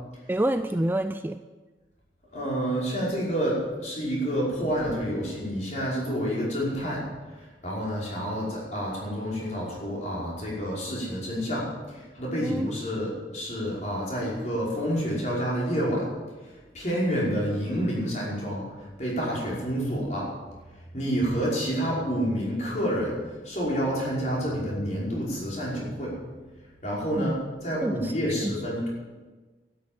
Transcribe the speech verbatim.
没问题，没问题。呃，现在这个是一个破案的这个游戏，你现在是作为一个侦探，然后呢，想要在啊、从中寻找出啊、这个事情的真相。它的背景故事是啊、在一个风雪交加的夜晚，偏远的银铃山庄被大雪封锁了。你和其他五名客人受邀参加这里的年度慈善酒会，然后呢，在午夜时分，